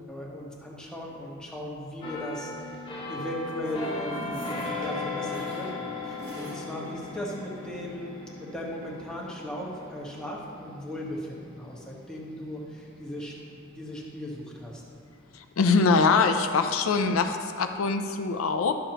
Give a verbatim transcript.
uns anschauen und schauen, wie wir das eventuell ja, verbessern können. Und zwar, wie sieht das mit, dem, mit deinem momentanen Schlaf, äh, Schlaf und Wohlbefinden aus, seitdem du diese, diese Spielsucht hast? Naja, ich wach schon nachts ab und zu auf.